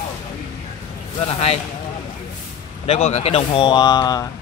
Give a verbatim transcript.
Rất là hay. Đây có cả cái đồng hồ